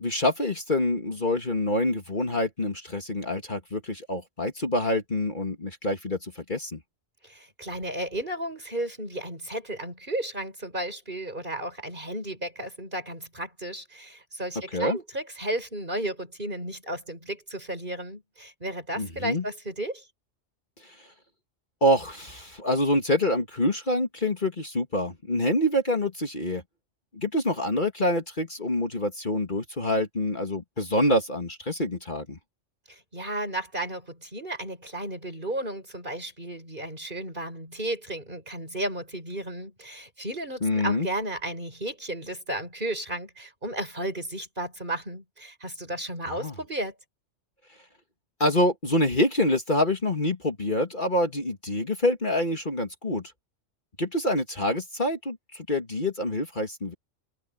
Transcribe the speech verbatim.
Wie schaffe ich es denn, solche neuen Gewohnheiten im stressigen Alltag wirklich auch beizubehalten und nicht gleich wieder zu vergessen? Kleine Erinnerungshilfen wie ein Zettel am Kühlschrank zum Beispiel oder auch ein Handywecker sind da ganz praktisch. Solche Okay. kleinen Tricks helfen, neue Routinen nicht aus dem Blick zu verlieren. Wäre das vielleicht Mhm. was für dich? Och, also so ein Zettel am Kühlschrank klingt wirklich super. 'N Handywecker nutze ich eh. Gibt es noch andere kleine Tricks, um Motivation durchzuhalten, also besonders an stressigen Tagen? Ja, nach deiner Routine eine kleine Belohnung, zum Beispiel wie einen schönen warmen Tee trinken, kann sehr motivieren. Viele nutzen auch Mhm. gerne eine Häkchenliste am Kühlschrank, um Erfolge sichtbar zu machen. Hast du das schon mal Ah. ausprobiert? Also, so eine Häkchenliste habe ich noch nie probiert, aber die Idee gefällt mir eigentlich schon ganz gut. Gibt es eine Tageszeit, zu zu der die jetzt am hilfreichsten wäre?